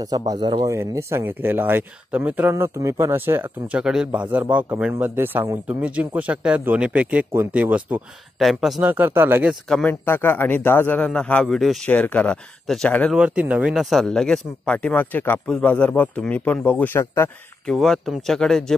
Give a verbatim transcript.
त्याचा बाजारभाव यांनी सांगितलेला आहे। तर मित्रांनो तुम्ही पण असे तुमच्याकडील बाजारभाव कमेंटमध्ये सांगून तुम्ही जिंकू शकता दोन्हीपैकी एक कोणतीही वस्तू। टाइमपास न करता लगेच कमेंट टाका आणि दहा जणांना हा व्हिडिओ शेअर करा। तर चॅनलवरती नवीन असाल लगेच पाठीमागचे कापूस बाजारभाव तुम्ही पण बघू शकता किंवा तुमच्याकडे जे